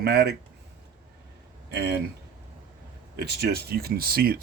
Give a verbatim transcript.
automatic, and it's just, you can see it